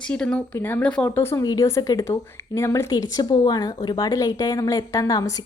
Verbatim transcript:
ിരുന്നു പിന്നെ നമ്മൾ ഫോട്ടോസും വീഡിയോസൊക്കെ എടുത്തു. ഇനി നമ്മൾ തിരിച്ചു പോവുകയാണ്. ഒരുപാട് ലേറ്റായി നമ്മൾ എത്താൻ താമസിക്കും.